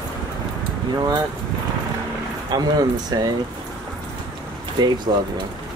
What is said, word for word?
You know what? I'm willing to say, babes love you.